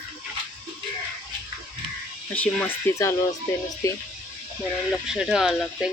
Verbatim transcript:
अशी मस्ती चालू असते नुसती, म्हणून लक्ष ठेवावं लागते.